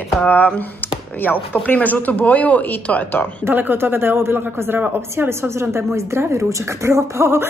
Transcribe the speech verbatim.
Um, jel, poprime žutu boju i to je to. Daleko od toga da je ovo bila kakva zdrava opcija, ali s obzirom da je moj zdravi ručak propao,